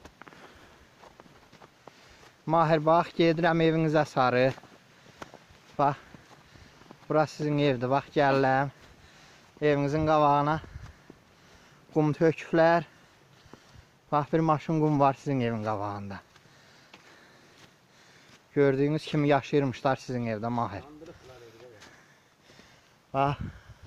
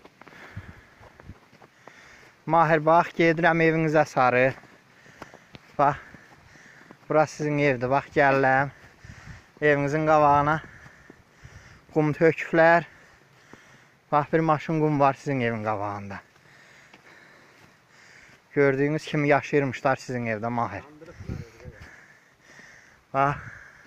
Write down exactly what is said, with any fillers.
Mahir bax, gedirəm evinizə sarı. Bax, burası sizin evdir. Bax, gəlirəm evinizin qabağına. Qum töküblər. Bax, bir maşın qum var sizin evin qabağında. Gördüyünüz kimi yaşayırmışlar sizin evdə Mahir. Bax.